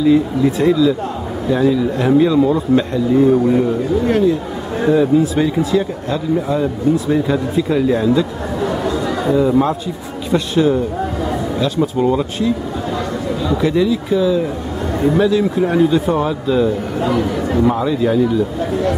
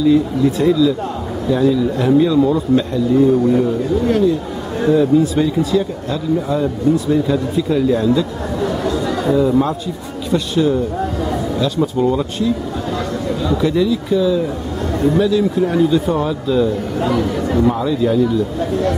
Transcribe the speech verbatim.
اللي تعيد يعني الاهميه للموروث المحلي يعني بالنسبه لك انت هذا بالنسبه لك هذه الفكره اللي عندك ما عرفتش كيفاش علاش ما تبلور هذا الشيء، وكذلك ماذا يمكن ان يضيفه هذا المعرض يعني